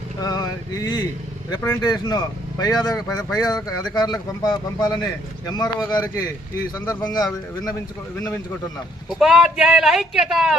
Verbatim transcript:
ఈ రిప్రజెంటేషన్ పై పై అధికారులకు పంప పంపాలని ఎంఆర్ఓ గారికి ఈ సందర్భంగా విన్నవించుకో విన్నవించుకుంటున్నాం. ఉపాధ్యాయుల ఐక్యత.